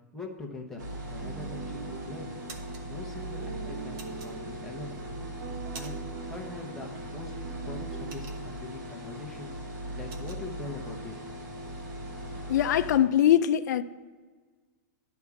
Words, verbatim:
work together whenever the children play. No single aspect can be solved alone. And perhaps the most important of this scientific conversation, that what you feel about this. Yeah, I completely ag-